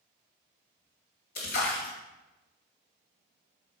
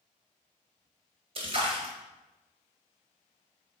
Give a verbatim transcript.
(no speech)